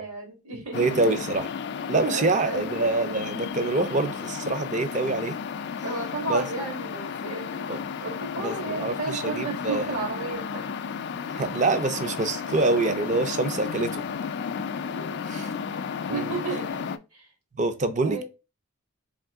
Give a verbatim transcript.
يعني. اتضايقت أوي الصراحة. لأ مش يع ده ده ده كان روح برضه الصراحة اتضايقت أوي عليه. هو طبعًا بس يعني بس بس خلاص ما يعني كفاية عرفتش كمان أجيب صوت العربية وكده. لأ بس مش مسطوع أوي يعني اللي هو الشمس أكلته. إمم. إمم. هو طب باقول لِك